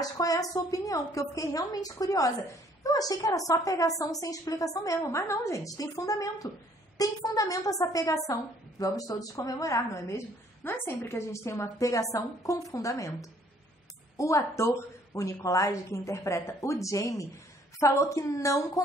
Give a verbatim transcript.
Qual é a sua opinião? Porque eu fiquei realmente curiosa. Eu achei que era só pegação sem explicação mesmo, mas não, gente, tem fundamento. Tem fundamento essa pegação. Vamos todos comemorar, não é mesmo? Não é sempre que a gente tem uma pegação com fundamento. O ator, o Nicolas, que interpreta o Jamie, falou que não